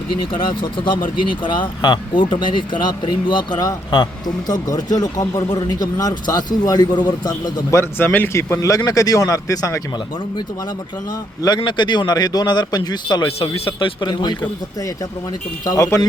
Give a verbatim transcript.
मर्जी नहीं करा, स्वच्छता मर्जी नहीं करा, हाँ। कोर्ट मॅरेज करा, प्रेम विवाह करा, हाँ। तुमचं घरच्या लोकांबरोबर नाही जमणार, सासूरवाडी बरोबर चांगलं जमेल. बरं जमेल की, पण लग्न कधी होणार ते सांगा की मला. म्हणून मी तुम्हाला म्हटलं ना, लग्न कधी होणार हे दोन हजार पंचवीस चालू आहे, सव्वीस सत्तावीस पर्यंत होईल का? याच्याप्रमाणे तुमचा